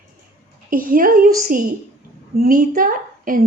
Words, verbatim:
Here you see Meeta